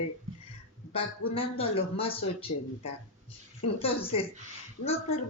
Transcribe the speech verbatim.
vacunando a los más ochenta. Entonces, no termina.